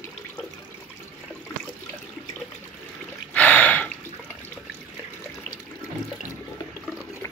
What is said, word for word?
(no speech)